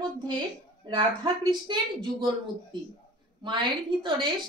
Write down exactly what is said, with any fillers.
মধ্যে রাধা কৃষ্ণের যুগল মূর্তি, মায়ের ভিতরে